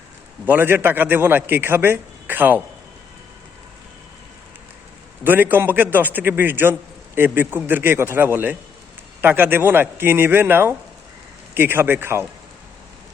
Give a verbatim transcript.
বলে যে টাকা দেব না, কে খাবে? খাও। দৈনিক কমপক্ষে দশ থেকে বিশ জন এই ভিক্ষুকদেরকে এই কথাটা বলে, টাকা দেব না, কি নিবে নাও, কে খাবে খাও।